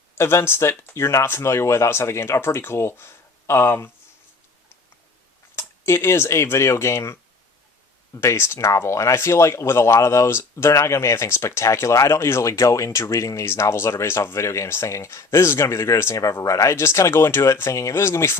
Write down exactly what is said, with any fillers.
events that you're not familiar with outside the games are pretty cool. Um, it is a video game-based novel, and I feel like with a lot of those, they're not going to be anything spectacular. I don't usually go into reading these novels that are based off of video games thinking, this is going to be the greatest thing I've ever read. I just kind of go into it thinking, this is going to be